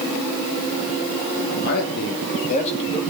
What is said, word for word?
I think the best book